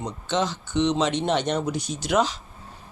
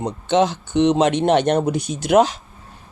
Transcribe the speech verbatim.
Mekah ke Madinah yang berhijrah